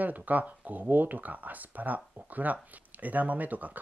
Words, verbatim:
であるとか、ごぼうとかアスパラ、オクラ、枝豆とか